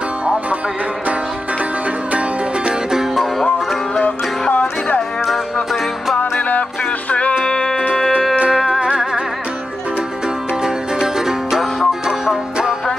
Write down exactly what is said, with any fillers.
on the beach. Oh, what a lovely sunny day, there's nothing funny left to say. The song for song will